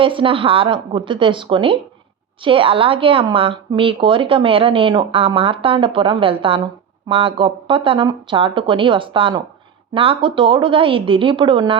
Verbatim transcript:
వేసిన హారం గుర్తు తెచ్చుకొని, చే అలాగే అమ్మా, మీ కోరిక మేర నేను ఆ మార్తాండపురం వెళ్తాను. మా గొప్పతనం చాటుకొని వస్తాను. నాకు తోడుగా ఈ దిలీపుడు ఉన్న